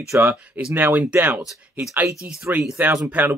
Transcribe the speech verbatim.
future is now in doubt. His eighty-three thousand pound